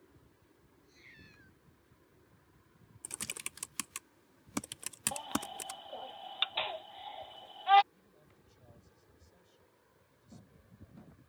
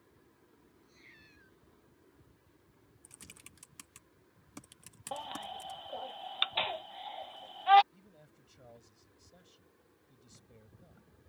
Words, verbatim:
Even after Charles's accession, he despaired of